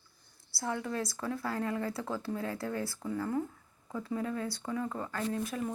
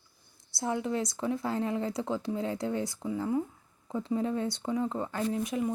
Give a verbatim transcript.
Salt వేసుకొని ఫైనల్గా అయితే కొత్తిమీర అయితే వేసుకున్నాము. కొత్తిమీర వేసుకొని ఒక ఐదు నిమిషాలు